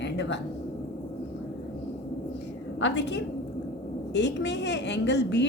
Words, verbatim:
And one. अब देखिए एक में है एंगल बी